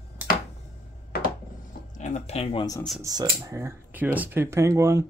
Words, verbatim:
And the penguin, since it's sitting here. Q S P penguin.